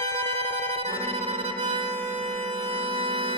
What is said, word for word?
(no speech)